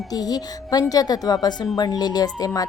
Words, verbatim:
तीही पंचतत्वापासून बनलेली असते. मात्र